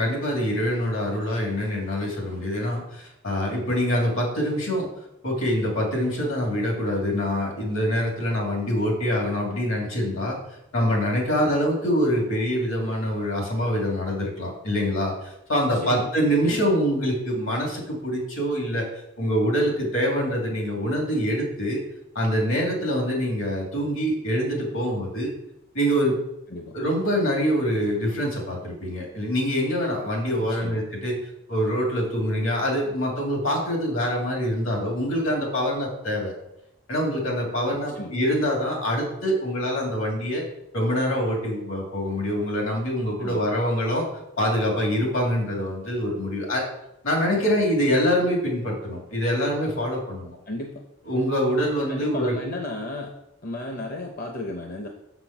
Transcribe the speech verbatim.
கண்டிப்பா அது இறைவனோட அருளா என்னன்னு என்னாலே சொல்ல முடியுது. ஏன்னா, அ இப்ப நீங்க அந்த பத்து நிமிஷம், ஓகே இந்த பத்து நிமிஷத்த நான் விடக்கூடாது. நான் இந்த நேரத்தில நான் வண்டி ஓட்டியே ஆகணும் அப்படின்னு நெனச்சிருந்தா, நம்ம நெனைக்காத அளவுக்கு ஒரு பெரிய விதமான ஒரு அசம்பாவிதம் நடந்திருக்கலாம். இல்லைங்களா? ஸோ அந்த நிச்சயமா. பத்து நிமிஷம் உங்களுக்கு மனசுக்கு புடிச்சோ, இல்ல உங்க உடலுக்கு தேவைன்றத நீங்க உணர்ந்து எடுத்து, அந்த நேரத்தில வந்து நீங்க தூங்கி எழுந்துட்டு போம்போது, நீங்க ஒரு கண்டிப்பா. ரொம்ப நெறைய ஒரு டிஃபரன்ஸ பார்த்திருப்பீங்க. நீங்க எங்க வேணா வண்டிய ஓரம் நிச்சயமா. நிறுத்திட்டு ஒரு ரோட்ல தூங்குறீங்க. அது மத்தவங்கள பார்க்கறதுக்கு வேற மாரி இருந்தாலும், உங்களுக்கு அந்த பவர் நாப் தேவ. ஏன்னா, உங்களுக்கு அந்த பவர் நாப் நிச்சயமா. இருந்தா தான், அடுத்து உங்களால அந்த வண்டிய ரொம்ப நேரம் ஓட்டி போ போக முடியும். உங்கள நம்பி உங்க கூட கண்டிப்பா. வரவங்களும் பாதுகாப்பா இருப்பாங்கன்றது வந்து ஒரு முடிவு. அ நான் நெனைக்கிறேன் இத எல்லாருமே பின்பற்றணும். இத எல்லாருமே ஃபாலோ பண்ணணும். கண்டிப்பா. உங்க உடல் வந்து கண்டிப்பா. ஒரு நம்ம என்னன்னா, நம்ம நெறைய பார்த்துருக்கேன் நானு. இந்த